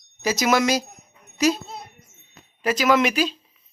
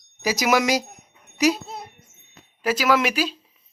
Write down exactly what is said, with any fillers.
त्याची मम्मी ती त्याची मम्मी ती